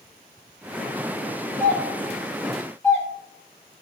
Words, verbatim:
(no speech)